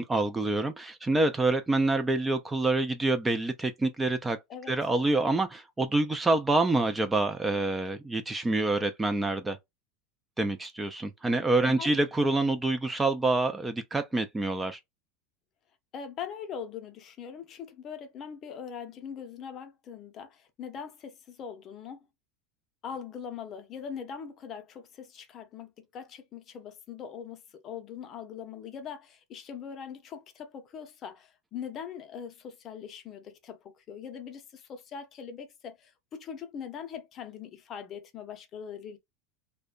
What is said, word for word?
Algılıyorum. Şimdi evet, öğretmenler belli okullara gidiyor, belli teknikleri, taktikleri Evet. alıyor ama o duygusal bağ mı acaba, eee, yetişmiyor öğretmenlerde demek istiyorsun? Hani, Ya, ben öğrenciyle kurulan o duygusal bağa, eee, dikkat mi etmiyorlar? Eee, ben öyle olduğunu düşünüyorum. Çünkü bir öğretmen bir öğrencinin gözüne baktığında neden sessiz olduğunu algılamalı ya da neden bu kadar çok ses çıkartmak, dikkat çekmek çabasında olması olduğunu algılamalı ya da, işte, bu öğrenci çok kitap okuyorsa neden, eee, sosyalleşmiyor da kitap okuyor ya da birisi sosyal kelebekse bu çocuk neden hep kendini ifade etme başkalarıyla